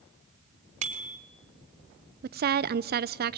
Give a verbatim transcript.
With sad, unsatisfactory